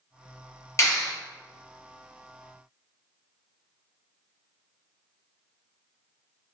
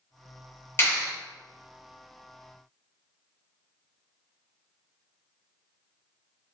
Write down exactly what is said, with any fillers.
(no speech)